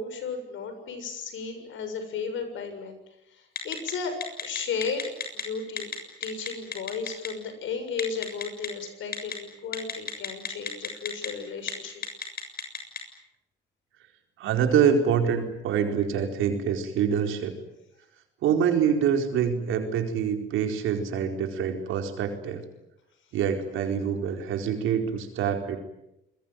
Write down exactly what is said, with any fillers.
should not be seen as a favor by men. It's a shared duty. Teaching boys from the young age about the respect and equality can change a crucial relationship. Another important point, which I think is leadership. Women leaders bring empathy, patience, and different perspective. Yet many women hesitate to step in